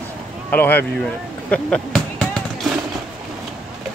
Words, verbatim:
I don't have you in it.